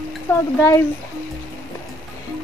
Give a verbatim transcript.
What's up, guys?